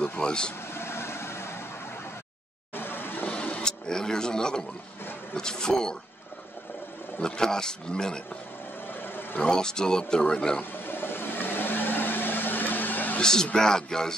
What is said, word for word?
the place. And here's another one. It's four in the past minute. They're all still up there right now. This is bad, guys.